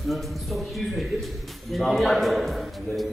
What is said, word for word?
Stok iki yüz metre. Daha farklı.